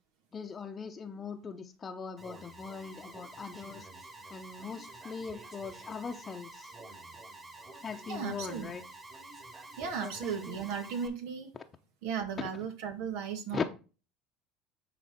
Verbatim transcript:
There's always a more to discover about the world, about others, and mostly about ourselves as we Yeah, go on, absolutely. right? Yeah, absolutely. And ultimately, yeah, the value of travel lies not